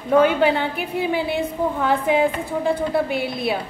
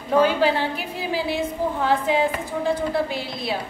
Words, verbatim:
लोई बना के फिर मैंने इसको हाथ से ऐसे छोटा छोटा बेल लिया।